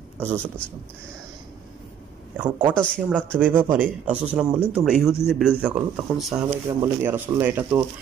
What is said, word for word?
রাসূলুল্লাহ। এখন কটা সিয়াম রাখতে হবে এ ব্যাপারে রাসূলুল্লাহ বললেন, তোমরা ইহুদিদের বিরোধিতা করো। তখন সাহাবায়ে কেরাম বললেন, ইয়া রাসূলুল্লাহ, এটা তো